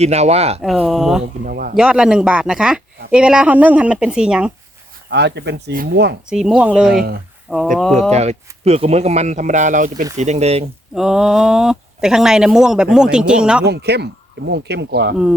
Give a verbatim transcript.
กินาว่าเออกินาวายอดละหนึ่งบาทนะคะเอเวลาเขานึ่งหันมันเป็นสีหยังอ่าจะเป็นสีม่วงสีม่วงเลยแต่เปลือกจะเปลือกก็เหมือนกับมันธรรมดาเราจะเป็นสีแดงๆอ๋อแต่ข้างในเนี่ยม่วงแบบม่วงจริงๆเนาะม่วงเข้มจะม่วงเข้มกว่า